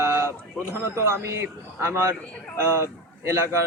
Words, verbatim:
প্রধানত আমি আমার এলাকার